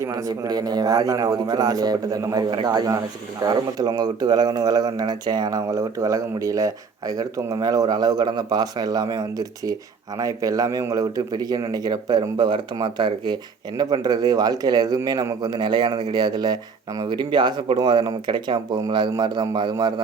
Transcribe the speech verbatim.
இப்படி நீங்கள் ஆதி நான் உங்க மேலே ஆசைப்பட்டது அந்த மாதிரி வந்து ஆதி நினச்சிக்கிட்டு இருக்காரு. ஆரம்பத்தில் உங்களை விட்டு விலகணும் விலகணும்னு நினச்சேன், ஆனால் உங்களை விட்டு விலக முடியல. அதுக்கடுத்து உங்கள் மேலே ஒரு அளவு கடந்த பாசம் எல்லாமே வந்துருச்சு. ஆனால் இப்போ எல்லாமே உங்களை விட்டு பிரிக்கணும்னு நினைக்கிறப்ப ரொம்ப வருத்தமாக தான் இருக்குது. என்ன பண்ணுறது, வாழ்க்கையில் எதுவுமே நமக்கு வந்து நிலையானது கிடையாதுல்ல. நம்ம விரும்பி ஆசைப்படுவோம், அதை நமக்கு கிடைக்காம போகும்ல. அது மாதிரி தான் அது மாதிரி தான்